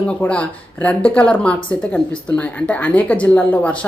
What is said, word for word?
కూడా red colour marks అయితే కనిపిస్తున్నాయి. అంటే అనేక జిల్లాల్లో వర్షాలు